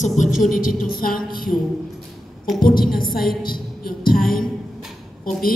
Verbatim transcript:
Opportunity to thank you for putting aside your time, for being